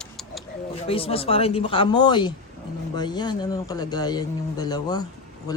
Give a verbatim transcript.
Face mask para hindi makaamoy. Ano ba yan? Anong kalagayan yung dalawa?